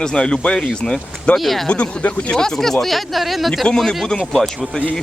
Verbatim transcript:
Не знаю, любе різне. Давайте Ні, будемо де хотіти торгувати. Нікому не будемо оплачувати. І